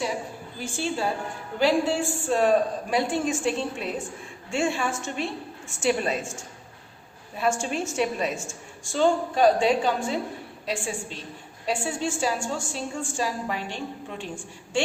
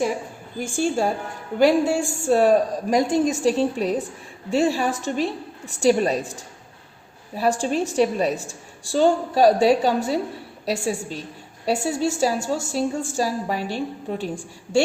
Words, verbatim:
step, we see that when this uh, melting is taking place, this has to be stabilized. It has to be stabilized. So uh, there comes in S S B. S S B stands for single strand binding proteins. They